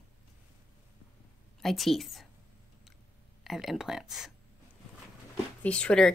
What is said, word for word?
My teeth. I have implants. These Twitter